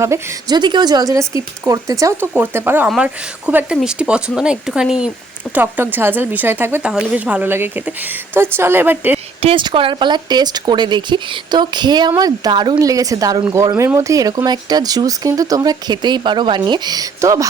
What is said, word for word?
হবে। যদি কেউ জলজিরা স্কিপ করতে চাও তো করতে পারো, আমার খুব একটা মিষ্টি পছন্দ না, একটুখানি টক টক ঝাল ঝাল বিষয় থাকবে তাহলে বেশ ভালো লাগে খেতে। তো চলো এবার টেস্ট করার পালা, টেস্ট করে দেখি। তো খেয়ে আমার দারুণ লেগেছে, দারুণ। গরমের মধ্যে এরকম একটা জুস কিন্তু তোমরা খেতেই পারো বানিয়ে। তো